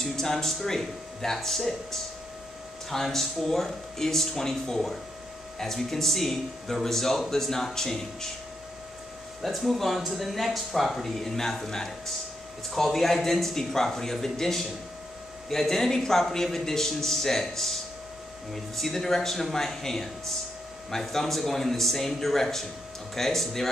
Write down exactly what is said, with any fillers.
two times three, that's six. Times four is twenty-four. As we can see, the result does not change. Let's move on to the next property in mathematics. It's called the identity property of addition. The identity property of addition says, when you see the direction of my hands, my thumbs are going in the same direction. Okay, so they're